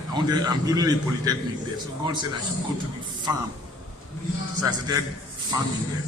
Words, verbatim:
I'm building a polytechnic there. So God said I should go to the farm. So I started farming there.